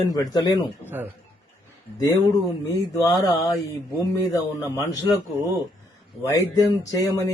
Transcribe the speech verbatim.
నేను పెడతలేను. దేవుడు మీ ద్వారా ఈ భూమి మీద ఉన్న మనుషులకు వైద్యం చేయమని